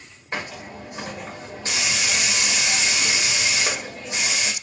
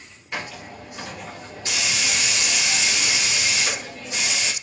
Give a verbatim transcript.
(no speech)